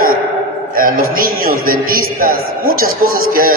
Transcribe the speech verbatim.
a los niños, dentistas, muchas cosas que